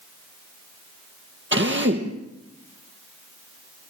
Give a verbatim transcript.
(no speech)